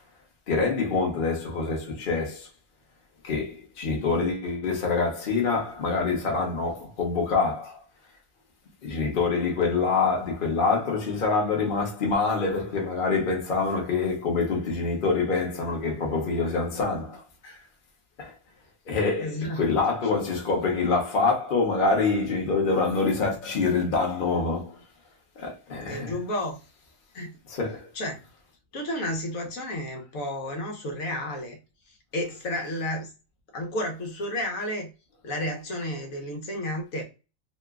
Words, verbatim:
Ti rendi conto adesso cosa è successo? Che i genitori di questa ragazzina magari saranno convocati, i genitori di, quella, di quell'altro ci saranno rimasti male perché magari pensavano che, come tutti i genitori pensano, che il proprio figlio sia un santo. E esatto. Quell'atto, quando si scopre chi l'ha fatto, magari i genitori dovranno risarcire il danno. Eh, Giubbò. Sì. Cioè, tutta una situazione un po', no, surreale e stra- la- ancora più surreale la reazione dell'insegnante